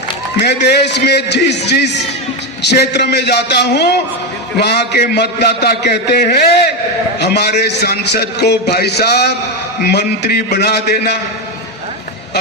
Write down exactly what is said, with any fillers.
मैं देश में जिस जिस क्षेत्र में जाता हूं वहां के मतदाता कहते हैं हमारे सांसद को भाई साहब मंत्री बना देना।